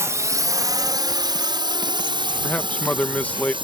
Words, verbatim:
Perhaps Mother Miss Late